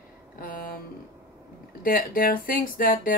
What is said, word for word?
Um, there, there are things that there